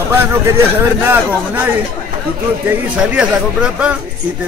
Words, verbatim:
Papá no quería saber nada con nadie y tú te salías a comprar pan y te